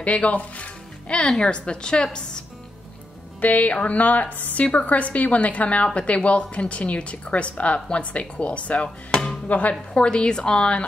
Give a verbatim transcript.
bagel. And here's the chips. They are not super crispy when they come out, but they will continue to crisp up once they cool. So I'll go ahead and pour these on